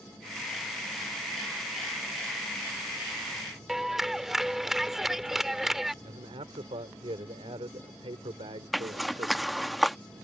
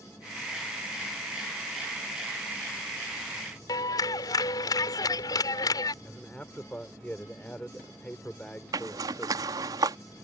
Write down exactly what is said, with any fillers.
An afterthought, he had added a paper bag for his